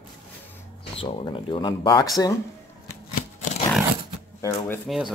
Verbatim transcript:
So we're going to do an unboxing. Bear with me as